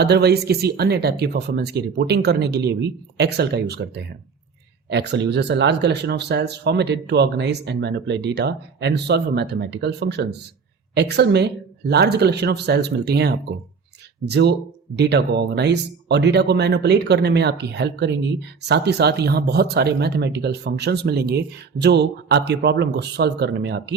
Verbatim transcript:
Otherwise किसी अन्य type की परफॉर्मेंस की रिपोर्टिंग करने के लिए भी एक्सेल का यूज करते हैं। Excel uses a large collection of cells formatted to organize and manipulate data and solve mathematical functions. Excel में large collection of cells मिलती हैं आपको जो डेटा को ऑर्गेनाइज और डेटा को मैनिपुलेट करने में आपकी हेल्प करेंगी। साथ ही साथ यहाँ बहुत सारे मैथमेटिकल फंक्शंस मिलेंगे जो आपके प्रॉब्लम को सॉल्व करने में आपकी